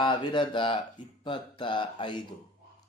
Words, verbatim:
ಸಾವಿರದ ಇಪ್ಪತ್ತ ಐದು